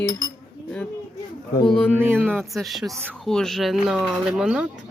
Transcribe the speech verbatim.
полонина, це щось схоже на лимонад.